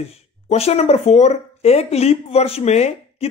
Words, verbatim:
question number four, एक leap वर्ष में